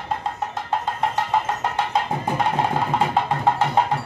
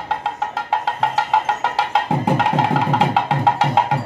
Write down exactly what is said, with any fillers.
(no speech)